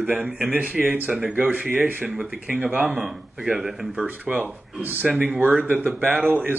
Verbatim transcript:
then initiates a negotiation with the king of Ammon. Look at it in verse twelve. Sending word that the battle is